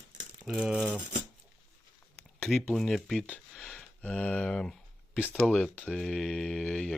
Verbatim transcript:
е, кріплення під е, пістолет, е,